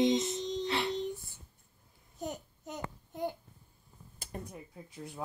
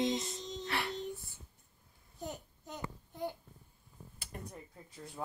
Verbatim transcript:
And take pictures.